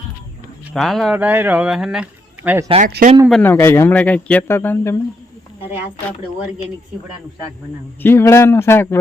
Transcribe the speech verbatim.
ચાલો ડાયરો હવે હે ને એ શાક શેનું બનાવ કઈ હમણાં કઈ કહેતા હતા ને તમે? અરે આજ તો આપણે ઓર્ગેનિક ચીવડાનું શાક બનાવ્યું. ચીવડાનું શાક